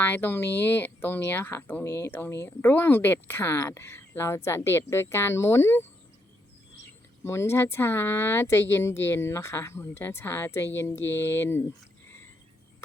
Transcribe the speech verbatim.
ปลายตรงนี้ตรงนี้ค่ะตรงนี้ตรงนี้ร่วงเด็ดขาดเราจะเด็ดโดยการหมุนหมุนช้าๆใจเย็นๆนะคะหมุนช้าๆใจเย็นๆ